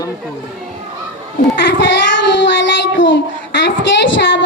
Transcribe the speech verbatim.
আসসালামু আলাইকুম। আজকে সব